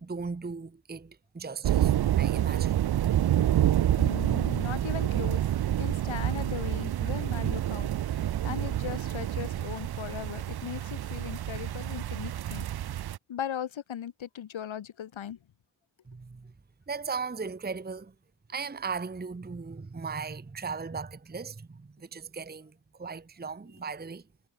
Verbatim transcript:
don't do it justice, I imagine. Not even close. You can stand at the rain, it doesn't matter how, and it just stretches on forever. It makes you feel incredibly insignificant, but also connected to geological time. That sounds incredible. I am adding you to my travel bucket list, which is getting quite long, by the way.